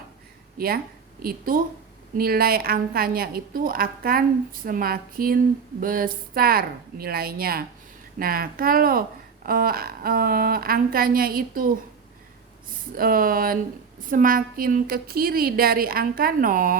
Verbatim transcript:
ya, itu nilai angkanya itu akan semakin besar nilainya. Nah, kalau uh, uh, angkanya itu uh, semakin ke kiri dari angka nol,